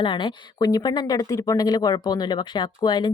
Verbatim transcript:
ാണ് കുഞ്ഞിപ്പെണ്ണ് എൻ്റെ അടുത്ത് ഇരിപ്പുണ്ടെങ്കിൽ കുഴപ്പമൊന്നുമില്ല. പക്ഷേ അക്കു ആയാലും